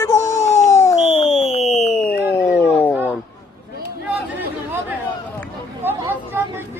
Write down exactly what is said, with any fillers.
Gol!